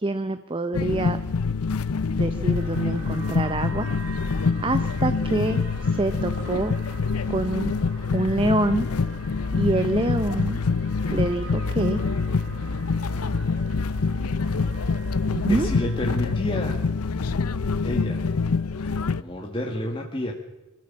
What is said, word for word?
¿Quién me podría decir dónde encontrar agua? Hasta que se topó con un, un león, y el león le dijo que, que si le permitía ella morderle una pía,